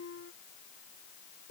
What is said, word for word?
(no speech)